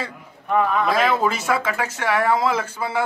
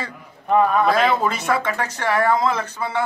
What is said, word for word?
मैं उड़ीसा कटक से आया हूँ, लक्ष्मण